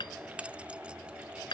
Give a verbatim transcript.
(no speech)